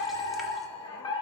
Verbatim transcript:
(no speech)